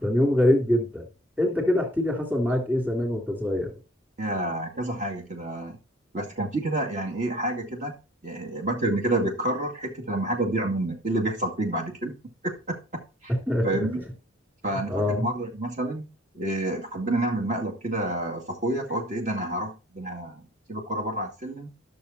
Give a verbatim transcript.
كان يوم غريب جدا. انت كده احكي لي حصل معاك ايه زمان وانت صغير؟ يا كذا حاجة كده. بس كان في كده يعني ايه حاجة كده، يعني باترن كده بيتكرر، حتة لما حاجة تضيع منك ايه اللي بيحصل فيك بعد كده. فاهمني؟ فأنا فاكر اه. مرة مثلا إيه، حبينا نعمل مقلب كده في أخويا، فقلت ايه ده، أنا هروح، ده أنا هسيب الكورة بره على السلم